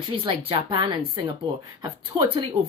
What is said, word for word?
Countries like Japan and Singapore have totally over